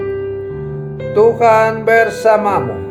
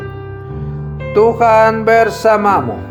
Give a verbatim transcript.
Tuhan bersamamu.